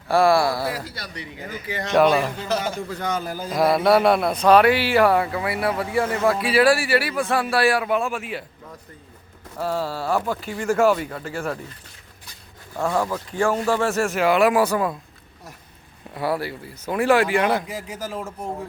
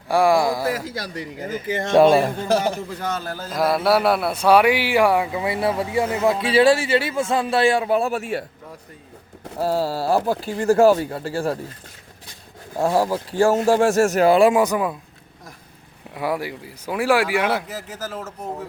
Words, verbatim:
ਹਾਂ ਤੇ ਅਸੀਂ ਜਾਂਦੇ ਨਹੀਂ ਕਹਿੰਦੇ ਕਿਹਾ ਬਾਈ ਤੂੰ ਬਚਾ ਲੈ ਲੈ ਹਾਂ ਨਾ ਨਾ ਨਾ ਸਾਰੇ ਹੀ ਹਾਂ ਕਮੈਨਾ ਵਧੀਆ ਨੇ ਬਾਕੀ ਜਿਹੜੇ ਦੀ ਜਿਹੜੀ ਪਸੰਦ ਆ ਯਾਰ ਬਾਲਾ ਵਧੀਆ ਹਾਂ ਆ ਪੱਖੀ ਵੀ ਦਿਖਾ ਵੀ ਕੱਢ ਕੇ ਸਾਡੀ ਆਹ ਪੱਖੀ ਆਉਂਦਾ ਵੈਸੇ ਸਿਆਲ ਆ ਮੌਸਮ ਹਾਂ ਦੇਖ ਬਈ ਸੋਹਣੀ ਲੱਗਦੀ ਹੈ ਹਨਾ ਅੱਗੇ ਅੱਗੇ ਤਾਂ ਲੋੜ ਪਊਗੀ